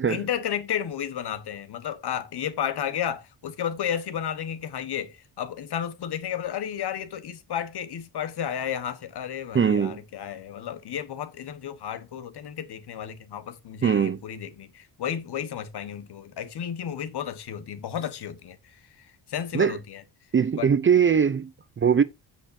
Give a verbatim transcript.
Interconnected movies बनाते हैं, मतलब आ, ये पार्ट आ गया, उसके बाद कोई ऐसी बना देंगे कि हाँ ये, अब इंसान उसको देखने के बाद अरे यार ये तो इस पार्ट के इस पार्ट से आया है यहाँ से, अरे भाई हम्म। यार क्या है, मतलब ये बहुत एकदम जो हार्डकोर होते हैं ना इनके देखने वाले कि हाँ बस मुझे ये हम्म। पूरी देखनी, वही वही समझ पाएंगे उनकी मूवी। एक्चुअली इनकी मूवीज बहुत अच्छी होती है, बहुत अच्छी होती हैं, सेंसिबल होती हैं। नहीं इन, बट इनकी मूवी